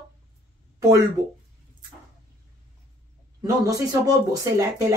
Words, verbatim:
polvo. No, no se hizo polvo, se la, te la